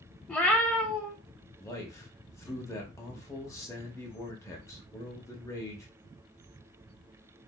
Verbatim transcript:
Life through that awful sandy vortex whirled and raged.